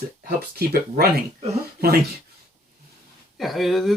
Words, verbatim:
that helps keep it running. Uh-huh. Like, yeah,